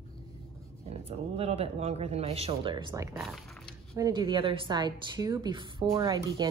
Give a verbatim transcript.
And it's a little bit longer than my shoulders like that. I'm gonna do the other side too before I begin